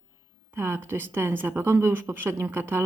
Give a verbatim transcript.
Tak, to jest ten zapach. On był już w poprzednim katalogu.